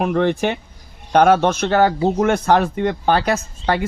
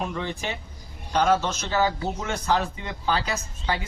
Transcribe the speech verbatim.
রয়েছে, তারা দর্শকেরা গুগলে সার্চ দিবে পাকিস্তান